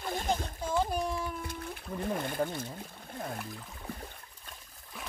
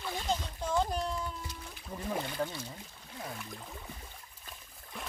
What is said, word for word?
อันนี้เป็นตัวหนึ่งวันนี้มึงมันจะมีนะน่าดี